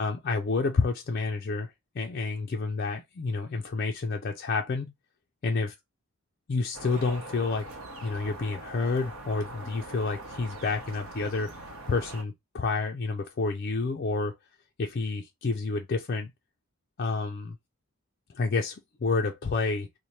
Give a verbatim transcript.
um, I would approach the manager and, and give them that, you know, information that that's happened. And if you still don't feel like, you know, you're being heard, or do you feel like he's backing up the other person prior, you know, before you, or if he gives you a different, um, I guess, word of play